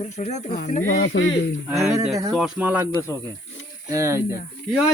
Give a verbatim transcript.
চশমা লাগবে চোখে। এই দেখ কি